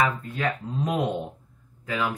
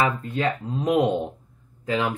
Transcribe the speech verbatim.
have yet more, then I'm